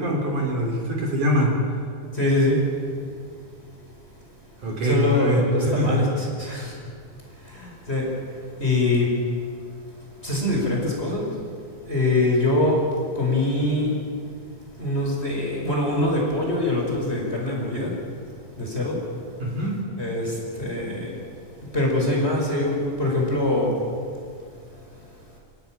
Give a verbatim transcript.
¿Cómo dijiste que se llama? Sí, sí, sí. Ok. Solo los tamales. Sí. Y se hacen diferentes cosas. Eh, yo comí unos de. Bueno, uno de pollo y el otro es de carne molida, de cerdo. Uh-huh. Este. Pero pues hay más. Hay, por ejemplo.